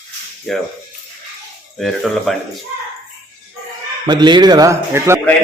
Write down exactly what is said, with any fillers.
వేరేటోళ్ళ బండి తీసు మరి లేడు కదా ఎట్లా